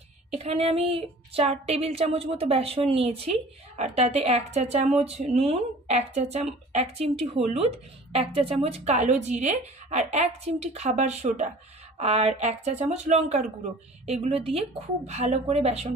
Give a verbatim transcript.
এখানে আমি চার টেবিল চামচ মতো বেসন নিয়েছি, আর তাতে এক চা চামচ নুন, এক চা চামচ এক চিমটি হলুদ, এক চা চামচ কালো জিরে আর এক চিমটি খাবার সোডা আর এক চা চামচ লঙ্কার গুঁড়ো, এগুলো দিয়ে খুব ভালো করে বেসন